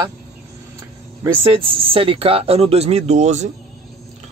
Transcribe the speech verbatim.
Mercedes C L K ano dois mil e doze.